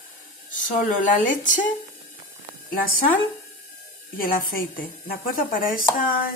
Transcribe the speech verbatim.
solo la leche, la sal y el aceite, ¿de acuerdo? Para esta